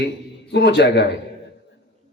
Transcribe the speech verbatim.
কোনো জায়গায়